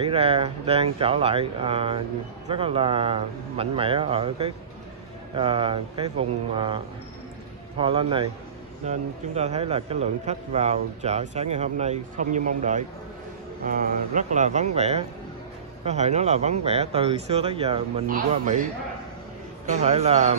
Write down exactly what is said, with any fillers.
ra đang trở lại à, rất là mạnh mẽ ở cái à, cái vùng à, Holland này, nên chúng ta thấy là cái lượng khách vào chợ sáng ngày hôm nay không như mong đợi, à, rất là vắng vẻ. Có thể nói là vắng vẻ từ xưa tới giờ mình qua Mỹ, có thể là